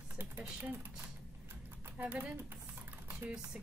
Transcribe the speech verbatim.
sufficient evidence to